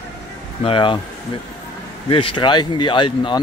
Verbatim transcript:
Naja, wir streichen die Alten an.